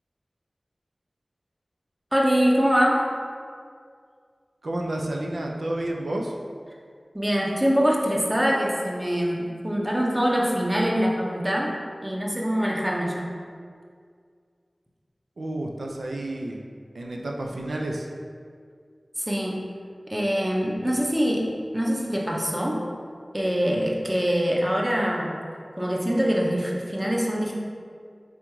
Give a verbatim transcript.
Oli, ¿cómo va? ¿Cómo andás, Salina? ¿Todo bien vos? Bien, estoy un poco estresada que se me juntaron todos los finales de la facultad y no sé cómo manejarme ya. Uh, estás ahí en etapas finales. Sí, eh, no sé si, no sé si te pasó eh, que ahora como que siento que los dif- finales son distintos